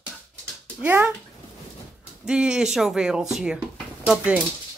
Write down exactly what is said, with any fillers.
Ja? Die is zo werelds hier. Dat ding.